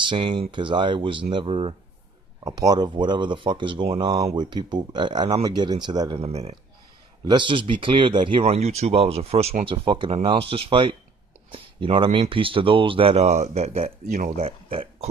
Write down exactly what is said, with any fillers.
saying, because I was never a part of whatever the fuck is going on with people, and I'm gonna get into that in a minute. Let's just be clear that here on YouTube, I was the first one to fucking announce this fight. You know what I mean? Peace to those that uh that that you know that that